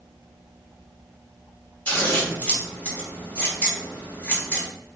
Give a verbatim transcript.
(no speech)